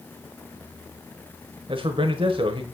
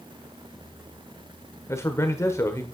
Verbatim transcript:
As for Benedetto, he